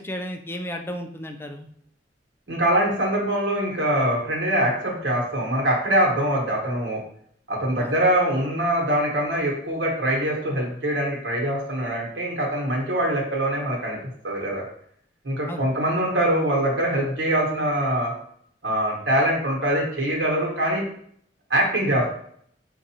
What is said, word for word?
చేయడానికి ఏమి అడ్డం ఉంటుందంటారు? ఇంకా అలాంటి సందర్భంలో ఇంకా ఫ్రెండ్‌గా యాక్సెప్ట్ చేస్తాం. మనకక్కడే అర్థమవుద్ది. అతను అతని దగ్గర ఉన్న దానికన్నా ఎక్కువగా ట్రై చేస్తూ హెల్ప్ చేయడానికి ట్రై చేస్తున్నాడంటే ఇంక అతను మంచివాడి లెక్కలోనే మనకనిపిస్తది గదా! ఇంకా అవును. కొంతమందుంటారు వాళ్ళ దగ్గర హెల్ప్ చేయాల్సిన ఆహ్, టాలెంట్ ఉంటది. చేయగలరు. కానీ యాక్టింగ్ జేస్తారు.